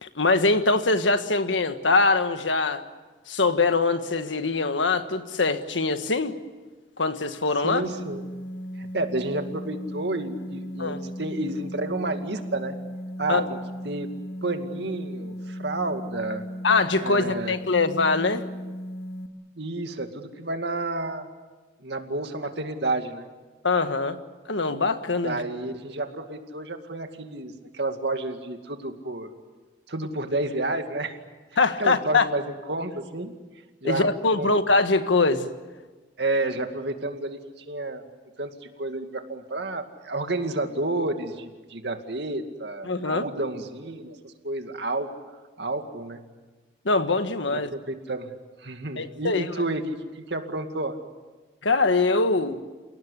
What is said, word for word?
Mas aí então vocês já se ambientaram, já souberam onde vocês iriam lá, tudo certinho assim? Quando vocês foram lá? Sim, sim. É, daí a gente aproveitou e, e- e eles, Ah, têm- eles entregam uma lista, né? Ah, tem ah, que ter paninho, fralda, ah, de coisa que tem que levar, né? isso, é tudo que vai na, na bolsa maternidade, né? Aham. Ah, não, bacana Daí a demais. gente já aproveitou, já foi naqueles, naquelas lojas de tudo por, tudo por dez reais, né? Aquelas lojas mais em conta, assim. Já Já comprou um bocado de coisa. É, já aproveitamos ali que tinha um tanto de coisa ali para comprar, organizadores de, de gaveta, Aham. algodãozinho, essas coisas, álcool, álcool, né? Não, bom Já demais. aproveitamos. É isso E, aí, e tu, ué. aí, o que, que, que aprontou? Cara, eu